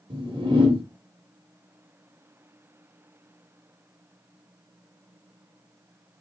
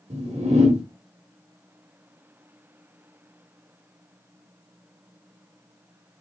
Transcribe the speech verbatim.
(no speech)